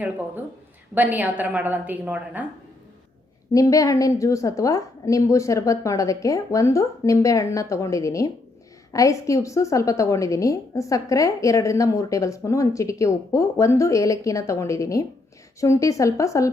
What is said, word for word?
ಹೇಳ್ಬೋದು. ಬನ್ನಿ ಯಾವ ಥರ ಮಾಡೋದಂತ ಈಗ ನೋಡೋಣ. ನಿಂಬೆ ಹಣ್ಣಿನ ಜ್ಯೂಸ್ ಅಥವಾ ನಿಂಬು ಶರ್ಬತ್ ಮಾಡೋದಕ್ಕೆ ಒಂದು ನಿಂಬೆ ಹಣ್ಣನ್ನ ತೊಗೊಂಡಿದ್ದೀನಿ. ಐಸ್ ಕ್ಯೂಬ್ಸು ಸ್ವಲ್ಪ ತೊಗೊಂಡಿದ್ದೀನಿ. ಸಕ್ಕರೆ ಎರಡರಿಂದ ಮೂರು ಟೇಬಲ್ ಸ್ಪೂನು, ಒಂದು ಚಿಟಿಕೆ ಉಪ್ಪು, ಒಂದು ಏಲಕ್ಕಿನ ತೊಗೊಂಡಿದ್ದೀನಿ. ಶುಂಠಿ ಸ್ವಲ್ಪ ಸ್ವಲ್ಪ